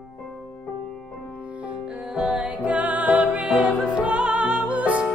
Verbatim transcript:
Like a river flows